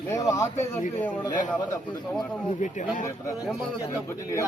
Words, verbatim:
మేము ఆపేదంటే మిమ్మల్ని